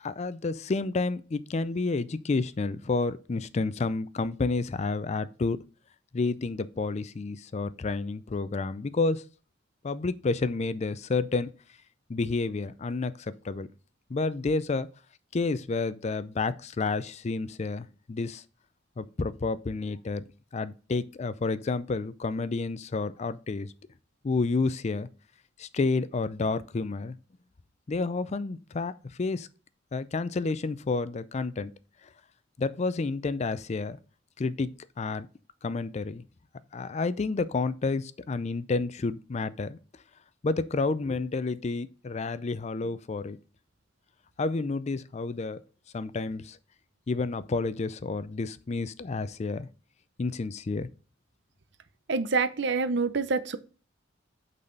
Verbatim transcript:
At the same time, it can be educational. For instance, some companies have had to rethink the policies or training program because public pressure made a certain behavior unacceptable. But there's a case where the backslash seems a disproportionate. At take, uh, for example, comedians or artists who use a straight or dark humor, they often fa- face uh, cancellation for the content that was intent as a critic and commentary. I, I think the context and intent should matter, but the crowd mentality rarely allow for it. Have you noticed how the sometimes even apologies are dismissed as a insincere? Exactly, I have noticed that so